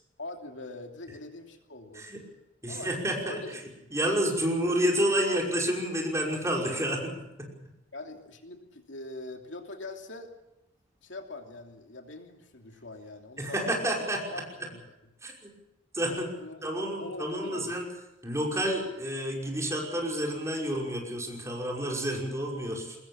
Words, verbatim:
Hadi be, direkt elediğim şık oldu. Yalnız Cumhuriyet'e olan yaklaşımın beni benden aldı kan. Yani şimdi e, Piloto gelse şey yapardı yani, ya benim gibi düşündü şu an yani. Tamam, tamam da sen lokal e, gidişatlar üzerinden yorum yapıyorsun, kavramlar üzerinde olmuyor.